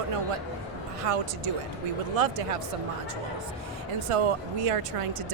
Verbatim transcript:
don't know what how to do it. We would love to have some modules. And so we are trying to